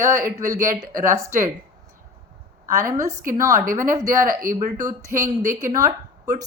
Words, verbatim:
it will get rusted. Animals cannot, even if they are able to think, they cannot put